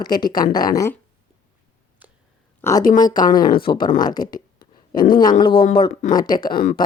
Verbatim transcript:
മാർക്കറ്റിൽ കണ്ടതാണേ, ആദ്യമായി കാണുകയാണ് സൂപ്പർ മാർക്കറ്റ്. എന്നും ഞങ്ങൾ പോകുമ്പോൾ മറ്റേ